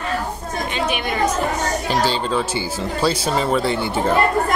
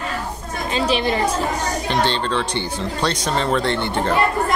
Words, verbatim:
And David Ortiz. And David Ortiz. And place them in where they need to go.